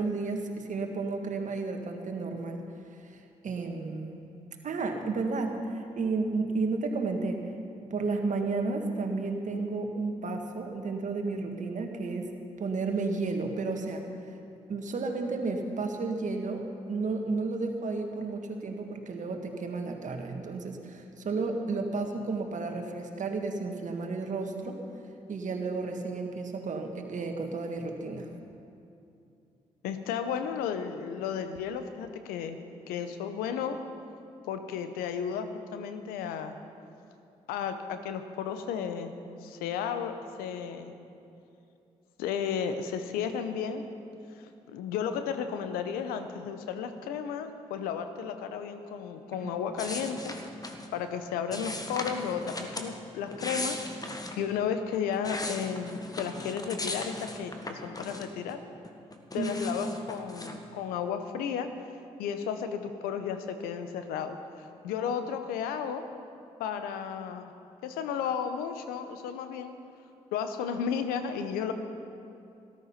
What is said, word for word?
días sí me pongo crema hidratante normal. Eh, ah, y verdad, y, y no te comenté, por las mañanas también tengo un paso dentro de mi rutina que es ponerme hielo, pero o sea, solamente me paso el hielo, no, no lo dejo ahí por mucho tiempo porque luego te quema la cara, entonces solo lo paso como para refrescar y desinflamar el rostro y ya luego recién empiezo con, eh, con toda mi rutina. Está bueno lo del, lo del hielo, fíjate que, que eso es bueno porque te ayuda justamente a, a, a que los poros se, se, abran, se, se, se cierren bien. Yo lo que te recomendaría es antes de usar las cremas, pues lavarte la cara bien con, con agua caliente para que se abran los poros, luego te pones las cremas y una vez que ya eh, te las quieres retirar, estas que, que son para retirar, te las lavas con, con agua fría y eso hace que tus poros ya se queden cerrados. Yo lo otro que hago para... eso no lo hago mucho, eso más bien lo hace una amiga y yo lo